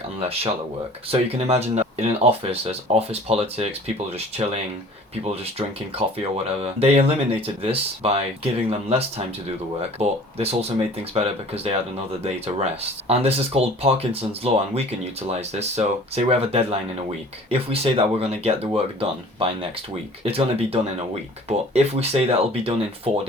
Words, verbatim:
unless shutter work. So you can imagine that in an office, there's office politics, people just chilling, people just drinking coffee or whatever. They eliminated this by giving them less time to do the work, but this also made things better because they had another day to rest. And this is called Parkinson's law, and we can utilize this. So say we have a deadline in a week. If we say that we're going to get the work done by next week, it's going to be done in a week. But if we say that it'll be done in four